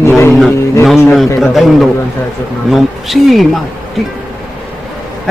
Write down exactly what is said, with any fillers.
non, non pretendo, non, sì, ma ti,